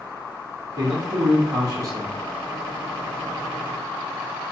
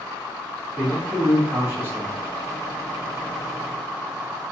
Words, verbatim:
Begin to move consciously.